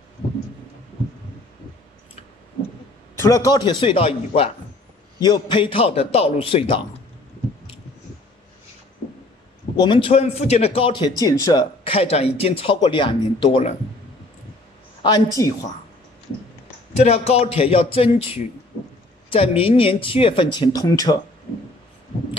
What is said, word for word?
除了高铁隧道以外，也有配套的道路隧道。我们村附近的高铁建设开展已经超过两年多了。按计划，这条高铁要争取在明年七月份前通车。